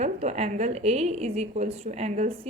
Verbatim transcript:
तो angle A is equals to angle C